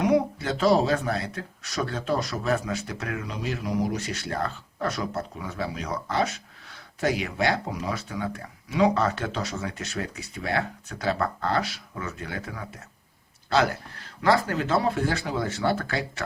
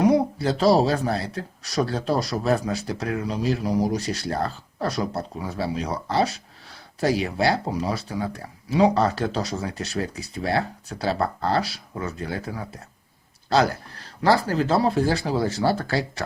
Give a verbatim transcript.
Тому для того ви знаєте, що для того, щоб визначити при рівномірному русі шлях, в нашому випадку назвемо його h, це є v помножити на t. Ну, а для того, щоб знайти швидкість v, це треба h розділити на t. Але у нас невідома фізична величина, така як час.